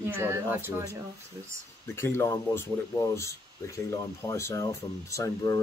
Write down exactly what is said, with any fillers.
You yeah, tried it afterwards. I tried it afterwards. The key lime was what it was. The key lime high sour from the same brewery.